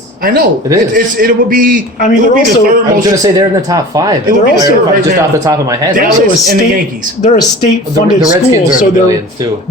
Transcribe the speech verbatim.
I know it is. It, it's, it would be. I mean, it would be also, the third most. I was going to say they're in the top five. It would be also right just now. Off the top of my head. Dallas and the Yankees. They're a state-funded the, the school, so they're. Too.